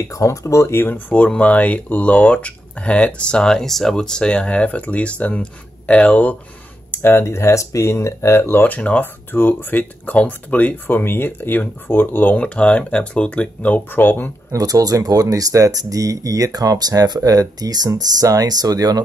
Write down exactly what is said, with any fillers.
comfortable even for my large head size. I would say I have at least an L, and it has been uh, large enough to fit comfortably for me, even for a longer time, absolutely no problem. And what's also important is that the ear cups have a decent size, so they are not